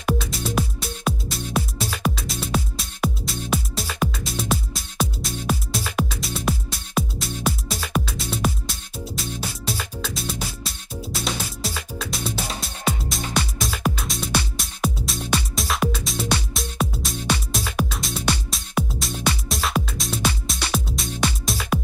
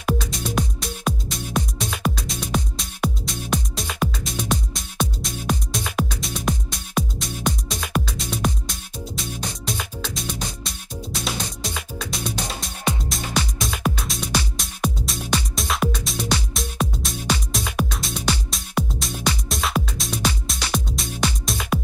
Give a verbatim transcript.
(no speech)